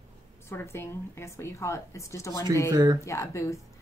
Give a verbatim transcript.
sort of thing, I guess what you call it. It's just a one Street day fair. Yeah, a booth.